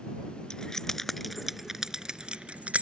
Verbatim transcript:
(no speech)